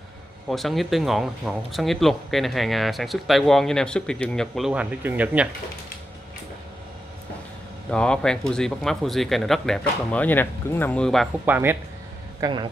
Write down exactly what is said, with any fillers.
Hồ Sunhit tới ngọn, ngọn Sunhit luôn. Cây này hàng à, sản xuất Taiwan như em, xuất thị trường Nhật và lưu hành thị trường Nhật nha. Đó, khoan Fuji, bắt mắt Fuji, cây này rất đẹp, rất là mới nha nè, cứng năm mươi, ba khúc ba mét, cân nặng